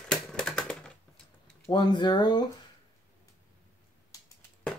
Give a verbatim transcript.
one zero.